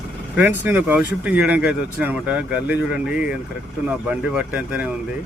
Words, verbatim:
Friends నేను ఒక house shifting చేయడానికి అయితే వచ్చాను అనమాట. గల్లీ చూడండి, కరెక్ట్ నా బండి పట్టేంతనే ఉంది.